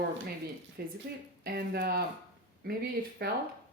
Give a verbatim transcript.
or maybe physically, and uh, maybe it fell